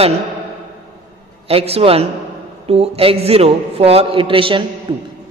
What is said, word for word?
x one to x zero for iteration two.